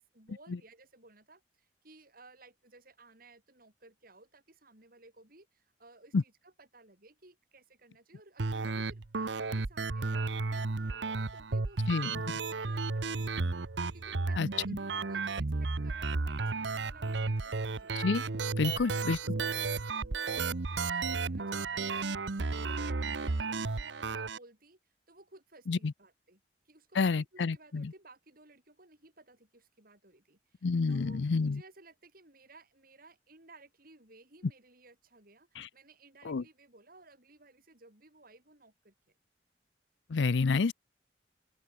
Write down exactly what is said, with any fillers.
बोल दिया जैसे बोलना था कि अ, लाइक जैसे आना है तो नॉक करके आओ ताकि सामने वाले को भी अ, इस चीज़ का पता लगे कि कैसे करना चाहिए और अगर कोई फिर गलती से सामने वाला ना करे तो भी वो उस चीज़ को जी, एक्सेप्ट कर सकते हैं। क्योंकि पता है अच्छा। अगर कोई चीज़ एक्सपेक्ट कर रहा है तो पहले सामने वाला वो चीज़ को समझे। जी, बिल्कुल, बिल्कुल। तो ये करना चाहिए क्योंकि अगर वो नहीं बोलती तो वो खुद फँसती उस जी, बात पे कि उसको पता है करेक्ट, कि उसकी करेक्ट, बात हो रही करेक्ट। थी, बाकी दो लड़कियों को नहीं पता थी कि उसकी बात हो रही थी। तो हुँ, मुझे हुँ। ऐसा लगता है कि मेरा मेरा इनडायरेक्टली वे ही मेरे लिए अच्छा गया। मैंने ओह! इनडायरेक्टली वे बोला और अगली बारी से जब भी वो आई वो नॉक करके आई। Very nice.